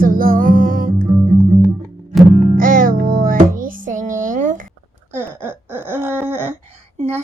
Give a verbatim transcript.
so long. Uh, what are you singing? Uh, uh, uh, uh, nothing.